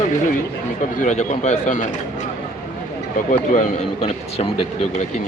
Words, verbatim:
Vizuri, imekuwa vizuri, hajakuwa mbaya sana. Kwa kuwa tu imekuwa napitisha muda kidogo, lakini